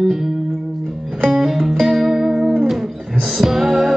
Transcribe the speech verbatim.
Smile.